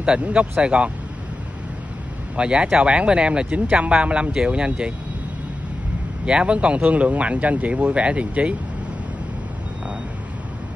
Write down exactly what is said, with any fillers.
tỉnh gốc Sài Gòn. Và giá chào bán bên em là chín trăm ba mươi lăm triệu nha anh chị. Giá vẫn còn thương lượng mạnh cho anh chị vui vẻ thiện chí.